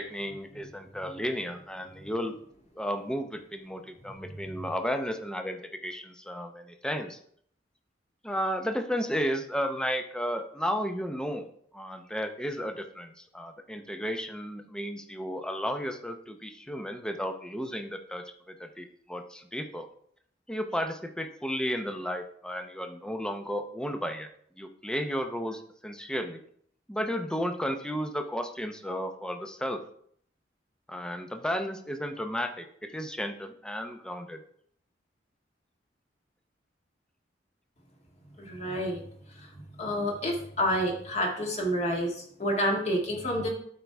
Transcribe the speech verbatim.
awakening isn't uh, linear, and you'll uh, move between motive, uh, between awareness and identifications uh, many times. Uh, the difference is uh, like uh, now you know uh, there is a difference. Uh, the integration means you allow yourself to be human without losing the touch with the deep, what's deeper. You participate fully in the life and you are no longer owned by it. You play your roles sincerely, but you don't confuse the costumes uh, for the self. And the balance isn't dramatic, it is gentle and grounded. Right. Uh, if I had to summarize what I'm taking from the